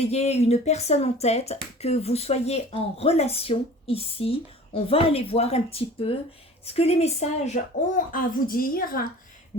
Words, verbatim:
Vous ayez une personne en tête, que vous soyez en relation ici. On va aller voir un petit peu ce que les messages ont à vous dire.